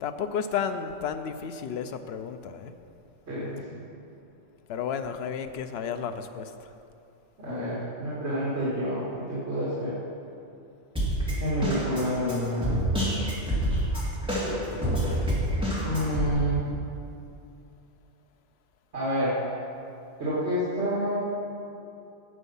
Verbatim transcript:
Tampoco es tan, tan difícil esa pregunta, ¿eh? Pero bueno, qué bien que sabías la respuesta. A ver, me pregunto yo, ¿qué puedo hacer? ¿Qué me recuerdo? A ver, creo que esta